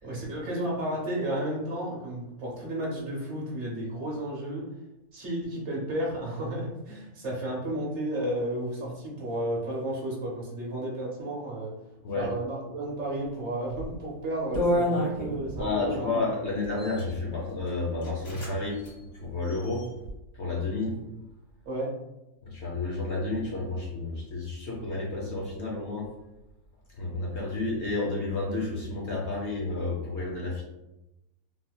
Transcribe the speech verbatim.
Ouais, c'est l'occasion à pas rater et en même temps, comme pour tous les matchs de foot où il y a des gros enjeux, si l'équipe elle perd, ça fait un peu monter euh, ou sortir pour euh, pas grand-chose quoi. Quand c'est des grands déplacements, euh, faire Ouais. euh, Barcelone-Paris pour, euh, pour perdre, c'est Door un knocking. peu, c'est un peu Ah, tu dur. vois, l'année dernière, j'ai fait Bar- euh, bah, Barcelone-Paris pour euh, l'Euro, pour la demi. Ouais. Je suis arrivé le jour de la demi, tu vois. Moi, je- j'étais sûr qu'on allait passer en finale au moins. Donc, on a perdu. Et en deux mille vingt-deux, je suis aussi monté à Paris euh, pour regarder la finale.